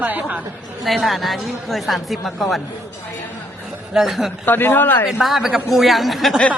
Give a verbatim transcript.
ไปค่ะในฐานะที่เคยสามสิบมาก่อนแล้วตอนนี้เท่าไหร่เป็นบ้าไปกับกูยัง